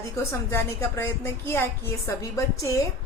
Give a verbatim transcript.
दादी को समझाने का प्रयत्न किया कि ये सभी बच्चे